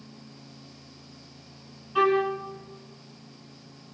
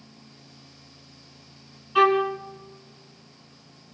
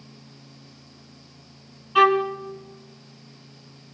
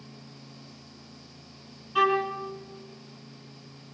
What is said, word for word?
(no speech)